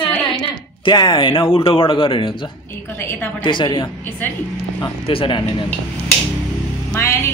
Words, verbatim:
त्यहाँ होइन उल्टोबाट गऱ्यो भने हुन्छ त्यसरी त्यसरी हान्यो भने हुन्छ।